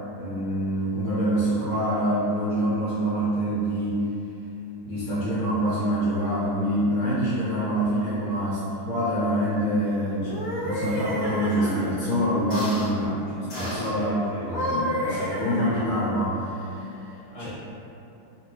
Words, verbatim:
Mm, comunque abbiamo messo qua il primo giorno, la seconda parte di, di stagione non ha quasi mai giocato, quindi veramente ci troviamo alla fine con una squadra veramente, cioè, possiamo fare proprio come Spinazzola, Lugano, cioè Spinazzola è, è stata comunque anche un'arma. Cioè,